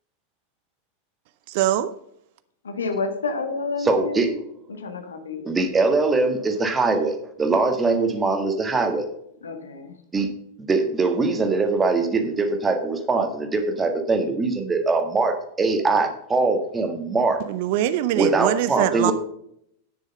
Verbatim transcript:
So? Okay, what's the L L M? So it, I'm trying to copy. The L L M is the highway. The large language model is the highway. Okay. The the the reason that everybody's getting a different type of response and a different type of thing, the reason that uh, Mark A I called him Mark. Wait a minute. What is that?